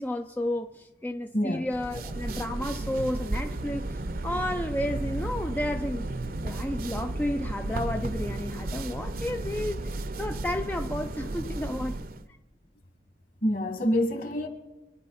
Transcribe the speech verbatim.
also in Yeah. serials, in drama shows, Netflix, always, you know, they are saying, I love to eat Hyderabadi biryani. Hyderabad, what is it? No, tell me about something about. Yeah, so basically